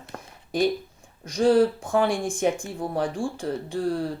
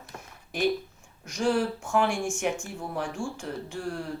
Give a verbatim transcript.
Et je prends l'initiative au mois d'août de